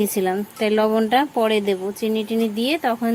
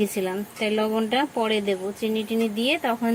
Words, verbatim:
দিয়েছিলাম, তাই লবণটা পরে দেবো। চিনি টিনি দিয়ে তখন